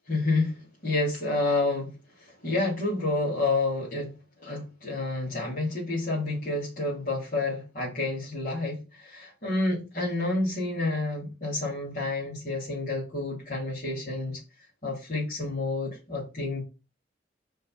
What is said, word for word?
Mm-hmm. Yes, uh, yeah, true, bro. Uh, it, uh, uh, championship is a biggest uh, buffer against life. Um, and non-seen uh, uh, sometimes a single good conversations uh, flicks more or think